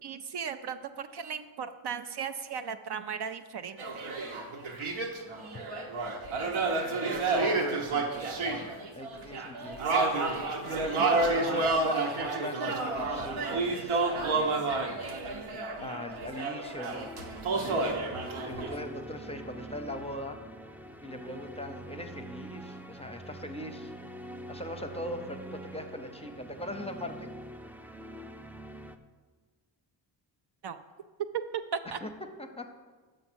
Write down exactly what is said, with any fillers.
Y sí, de pronto porque la importancia hacia la trama era diferente. Defeat it? Right. I don't know, that's what he said. Defeat it is like to see. God, God sees well, and I gives you the blessing. Please don't blow my mind. Al inicio, Tolstoy. El doctor Strange cuando está en la boda y le preguntan, ¿eres feliz? O sea, ¿estás feliz? Has salvado a todos, pero no te quedas con la chica. ¿Te acuerdas de esa parte? No.